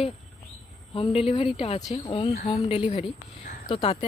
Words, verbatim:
home ডেলিভারিটা আছে ওম home delivery, তো তাতে